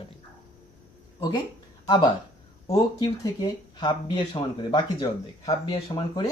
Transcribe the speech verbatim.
ওকে, আবার O Q থেকে half B এর সমান করে বাকি জবাব দেখ, হাফ বি এর সমান করে